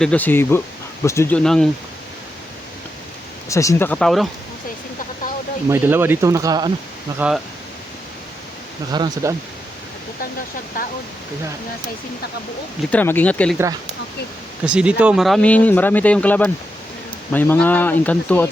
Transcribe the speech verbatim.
Dito si Bu Boss Jojo ng sesenta katao daw. sesenta katao daw. May dalawa dito naka ano, naka nakaharang sa daan. Butang daw siyang taon. Kaya nga sesenta ka buo. Litra, mag-ingat kay Litra. Okay. Kasi dito maraming marami tayong kalaban. May mga engkanto at